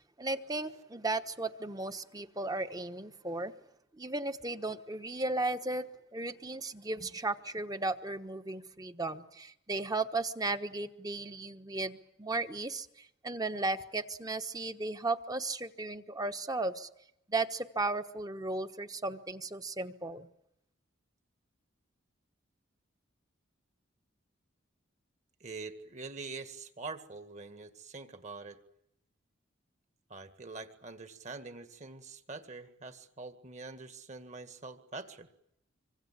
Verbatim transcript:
And I think that's what the most people are aiming for. Even if they don't realize it, routines give structure without removing freedom. They help us navigate daily with more ease, and when life gets messy, they help us return to ourselves. That's a powerful role for something so simple. It really is powerful when you think about it. I feel like understanding routines better has helped me understand myself better.